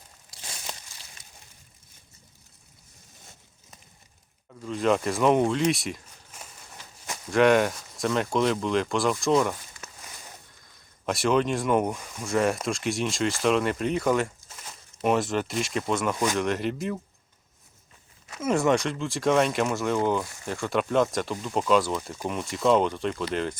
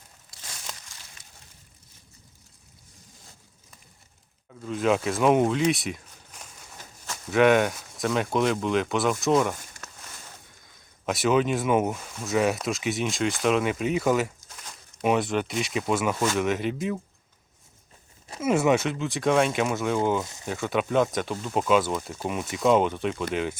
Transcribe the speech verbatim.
Так, друзяки, знову в лісі. Вже це ми коли були позавчора. А сьогодні знову вже трошки з іншої сторони приїхали. Ось вже трішки познаходили грибів. Не знаю, щось буде цікавеньке, можливо, якщо трапляться, то буду показувати. Кому цікаво, то той подивиться.